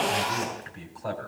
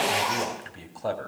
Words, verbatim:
idea to be clever.